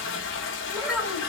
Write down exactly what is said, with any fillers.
Mom.